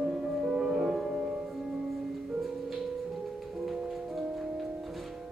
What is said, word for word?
(no speech)